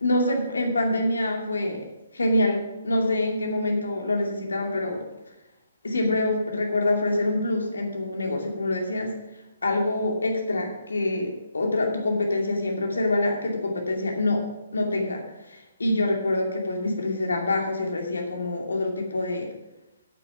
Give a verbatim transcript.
No sé, en pandemia fue genial. No sé en qué momento lo necesitaron, pero siempre of- recuerda ofrecer un plus en tu negocio, como lo decías, algo extra que otra, tu competencia siempre observará que tu competencia no, no tenga. Y yo recuerdo que pues mis precios eran bajos y ofrecía como otro tipo de